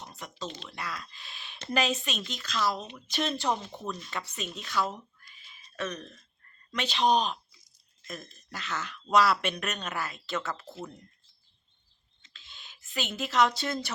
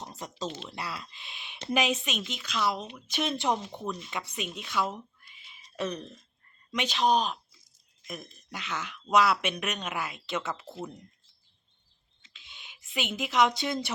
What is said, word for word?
ของศัตรูนะในสิ่งที่เขาชื่นชมคุณกับสิ่งที่เขาเออไม่ชอบเออนะคะว่าเป็นเรื่องอะไรเกี่ยวกับคุณสิ่งที่เขาชื่นช